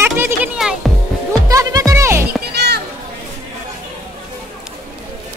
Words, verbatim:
একটা এদিকে নিয়ে আয়, ঢুকতে হবে ভেতরে।